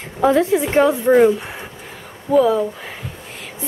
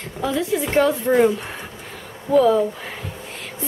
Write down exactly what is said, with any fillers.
Oh, this is a girl's room. Whoa.